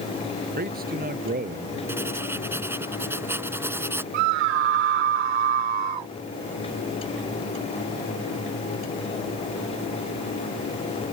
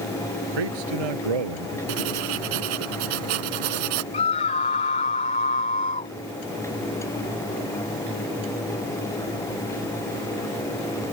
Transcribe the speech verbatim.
Roots do not grow.